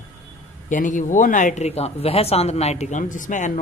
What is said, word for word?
यानी कि वो नाइट्रिक वह सांद्र नाइट्रिक अम्ल जिसमें एन